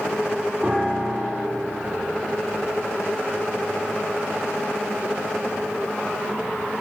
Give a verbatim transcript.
(no speech)